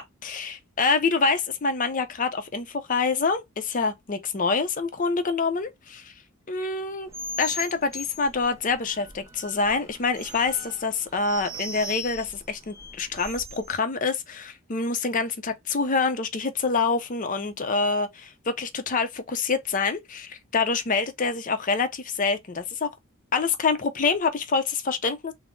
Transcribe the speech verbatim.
Äh, wie du weißt, ist mein Mann ja gerade auf Inforeise. Ist ja nichts Neues im Grunde genommen. Mm, Er scheint aber diesmal dort sehr beschäftigt zu sein. Ich meine, ich weiß, dass das äh, in der Regel, dass es echt ein strammes Programm ist. Man muss den ganzen Tag zuhören, durch die Hitze laufen und äh, wirklich total fokussiert sein. Dadurch meldet er sich auch relativ selten. Das ist auch alles kein Problem, habe ich vollstes Verständnis